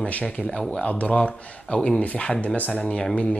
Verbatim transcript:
مشاكل او اضرار، او ان في حد مثلا يعمل لي